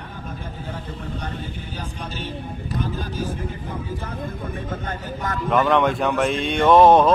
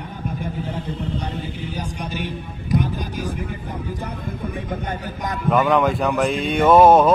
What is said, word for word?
भागरा की तरफ ऊपर बता रहे हैं इलियास कादरी भागरा की इस विकेट का विचार बिल्कुल नहीं बदला। राम राम भाई श्याम भाई। ओ